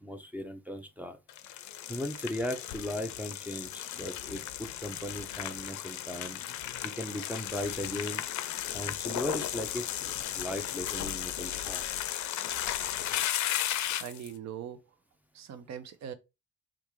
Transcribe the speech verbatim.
atmosphere and turns dark. Humans react to life and change, but with good company, kindness, and time, we can become bright again. And silver is like a light lesson in metal form. And you know, sometimes a